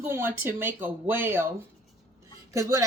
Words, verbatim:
going to make a well, because what